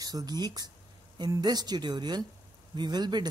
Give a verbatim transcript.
So geeks, in this tutorial we will be